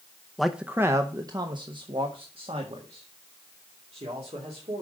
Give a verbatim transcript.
Like the crab, the Thomisus walks sideways. She also has four